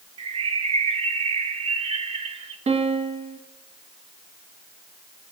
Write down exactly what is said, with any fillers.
(no speech)